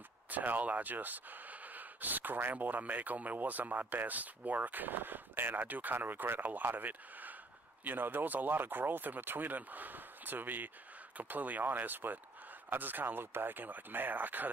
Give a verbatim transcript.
tell I just scrambled to make them. It wasn't my best work, and I do kind of regret a lot of it. You know, there was a lot of growth in between them, to be completely honest, but I just kind of look back and be like, man, I could